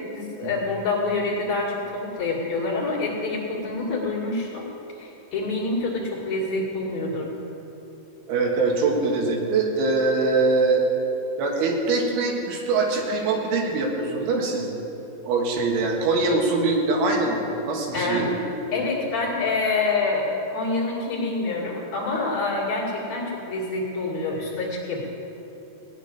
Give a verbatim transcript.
Biz e, burada bu yörede daha çok tavukla yapıyorlar ama etle yapıldığını da duymuştum. Eminim tadı çok lezzetli oluyordur. Evet evet, çok da lezzetli. Ee, yani etli ekmek üstü açık kıyma pide gibi yapıyorsunuz değil mi siz? O şeyde yani Konya usulüyle aynı mı? Nasıl bir şey? Ee, evet, ben e, Konya'nınkini bilmiyorum ama e, gerçekten çok lezzetli oluyor üstü açık yapıp.